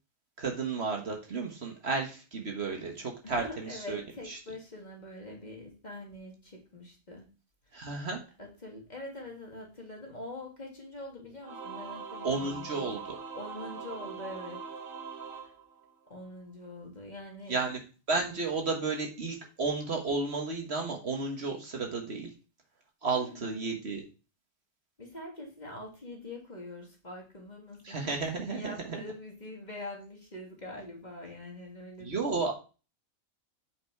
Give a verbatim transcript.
kadın vardı, hatırlıyor musun? Elf gibi böyle çok Aha, tertemiz evet, tek söylemişti. başına böyle bir sahneye çıkmıştı. Hı hı. Hatır, evet evet hatırladım. O kaçıncı oldu biliyor musun? Ben hatırlayamadım. Onuncu oldu. Onuncu oldu, evet. Onuncu oldu. Yani Yani bence o da böyle ilk onda olmalıydı ama onuncu sırada değil. Altı, yedi. biz herkesi altı yediye koyuyoruz, farkında mısın? Hepsinin yaptığı müziği beğenmişiz galiba. Yani hani öyle bir Yo,